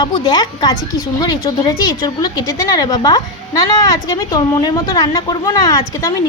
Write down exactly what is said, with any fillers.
বাবু দেখ গাছে কি সুন্দর এঁচড় ধরেছে, এঁচড়গুলো কেটে দে না রে বাবা। না না আজকে আমি তোর মনের মতো রান্না করব না, আজকে তো আমি